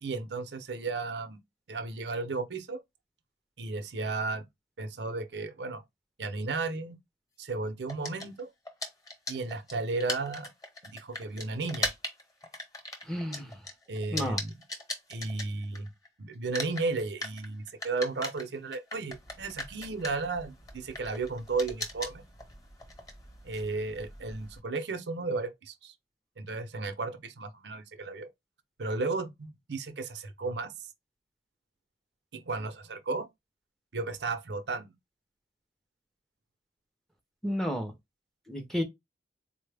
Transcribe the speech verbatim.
Y entonces ella eh, había llegado al último piso y decía, pensó de que, bueno, ya no hay nadie. Se volteó un momento y en la escalera dijo que vio una niña. Mm. Eh, no. Y vio una niña y, le, y se quedó un rato diciéndole, oye, es aquí, bla, bla. Dice que la vio con todo el uniforme. Eh, el, el, su colegio es uno de varios pisos. Entonces en el cuarto piso más o menos dice que la vio. Pero luego dice que se acercó más. Y cuando se acercó, vio que estaba flotando. No. ¿Y qué?